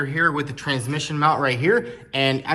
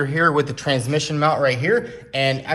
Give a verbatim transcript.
here with the transmission mount right here. And